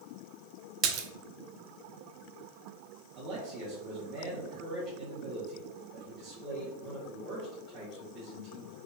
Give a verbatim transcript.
Alexius was a man of courage and ability, but he displayed one of the worst types of Byzantine